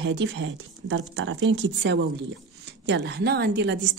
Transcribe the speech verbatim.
هادي في هادي نضرب الطرفين كيتساواو ليا. يلا هنا غندير لا